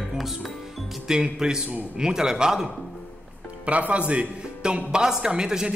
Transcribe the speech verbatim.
curso que tem um preço muito elevado para fazer. Então, basicamente, a gente